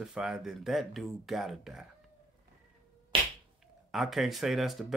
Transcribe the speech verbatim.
then that dude gotta die. I can't say that's the best.